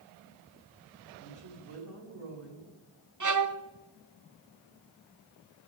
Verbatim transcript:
And just went on growing.